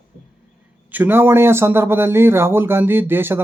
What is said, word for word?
ಚುನಾವಣೆಯ ಸಂದರ್ಭದಲ್ಲಿ ರಾಹುಲ್ ಗಾಂಧಿ ದೇಶದ